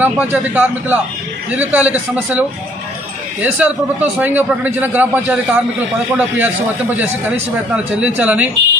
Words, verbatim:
గ్రామ పంచాయతీ కార్మికుల దీర్ఘకాలిక సమస్యలు కేసీఆర్ ప్రభుత్వం స్వయంగా ప్రకటించిన గ్రామ పంచాయతీ కార్మికులు పదకొండవ పీఆర్సీ వర్తింపజేసి కనీస వేతనాలు చెల్లించాలని